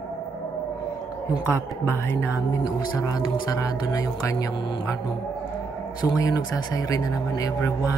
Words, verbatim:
Yung kapitbahay namin, oh, saradong sarado na yung kanyang ano. So ngayon nagsasiren na naman everyone.